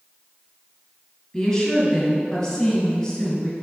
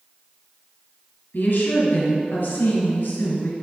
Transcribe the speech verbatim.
Be assured, then, of seeing me soon.